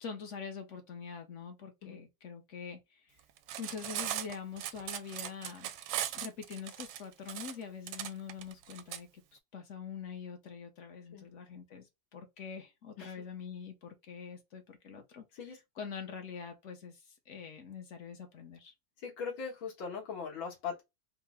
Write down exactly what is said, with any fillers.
son tus áreas de oportunidad, ¿no? Porque creo que muchas veces llevamos toda la vida repitiendo estos patrones y a veces no nos damos cuenta de que pues, pasa una y otra y otra vez. Sí. Entonces la gente es, ¿por qué otra vez a mí? ¿Y por qué esto? ¿Y por qué lo otro? Sí, es... Cuando en realidad pues es eh, necesario desaprender. Sí, creo que justo, ¿no? Como los patrones.